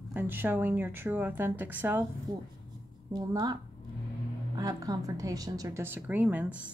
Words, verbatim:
and showing your true authentic self will, will not have confrontations or disagreements.